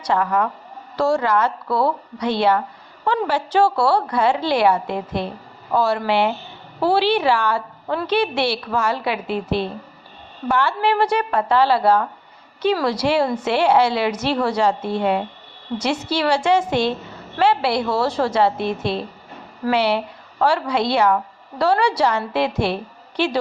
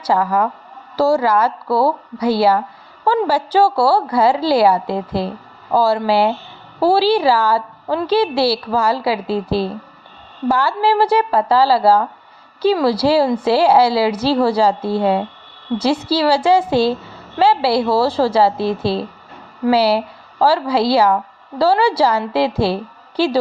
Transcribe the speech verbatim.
चाहा तो रात को भैया उन बच्चों को घर ले आते थे और मैं पूरी रात उनकी देखभाल करती थी। बाद में मुझे पता लगा कि मुझे उनसे एलर्जी हो जाती है, जिसकी वजह से मैं बेहोश हो जाती थी। मैं और भैया दोनों जानते थे कि